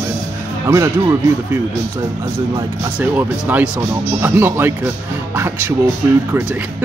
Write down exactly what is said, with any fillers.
I mean, I do review the food, and so, as in like I say, oh, if it's nice or not, but I'm not like an actual food critic.